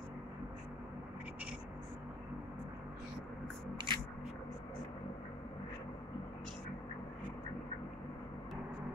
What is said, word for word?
(no speech)